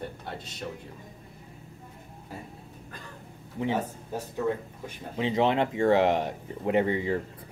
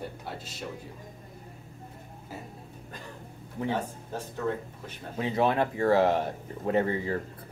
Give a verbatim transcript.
that I just showed you. Okay? When that's, that's direct push method. When you're drawing up your, uh, your whatever your